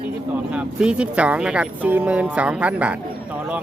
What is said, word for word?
สี่สิบสองครับสี่สิบสองนะครับสี่หมื่นสองพันบาทต่อรอง